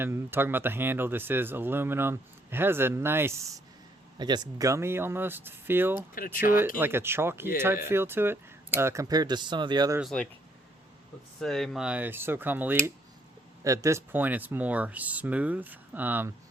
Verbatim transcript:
And talking about the handle, this is aluminum. It has a nice, I guess, gummy almost feel kind of to it, like a chalky yeah. type feel to it, uh, compared to some of the others, like let's say my SOCOM Elite. At this point, it's more smooth. Um,